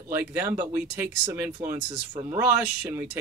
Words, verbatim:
like them, but we take some influences from Rush, and we take